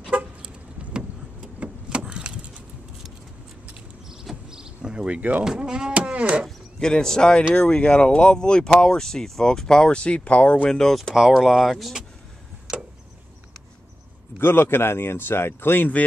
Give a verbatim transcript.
There we go. Get inside here. We got a lovely power seat, folks. Power seat, power windows, power locks. Good looking on the inside. Clean vehicle.